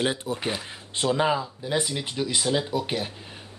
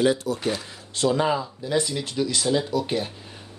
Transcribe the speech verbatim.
Select OK. So now the next you need to do is select OK.